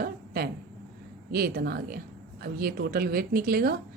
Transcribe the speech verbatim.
Ten, ये इतना आ गया। अब ये टोटल वेट निकलेगा